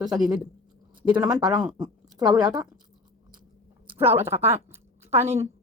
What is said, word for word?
So, sa gilid. Dito naman parang flour yata. Flour at saka kanin.